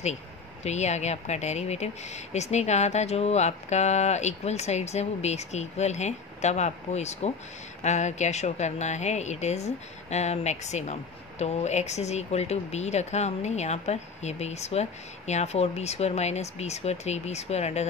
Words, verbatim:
Three. तो ये आ गया आपका डेरिवेटिव। इसने कहा था जो आपका इक्वल साइड्स हैं वो बेस के इक्वल हैं, तब आपको इसको आ, क्या शो करना है, इट इज़ मैक्सिमम। तो x is equal to be रखा हमने यहाँ पर, ये बी स्क्वायर, यहाँ four B square minus B square three B square under